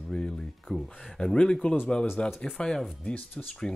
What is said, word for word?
Really cool. And really cool as well is that if I have these two screens